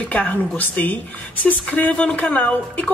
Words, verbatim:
clicar no gostei, se inscreva no canal e